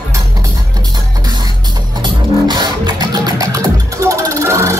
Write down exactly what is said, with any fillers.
Going on.